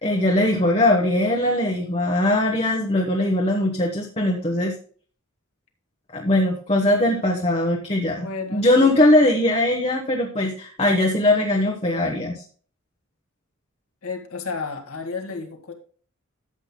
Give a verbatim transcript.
Ella le dijo a Gabriela, le dijo a Arias, luego le dijo a las muchachas, pero entonces, ah, bueno, cosas del pasado que ya. Bueno, Yo nunca le dije a ella, pero pues a ella sí la regañó fue Arias. eh, o sea, Arias le dijo, co-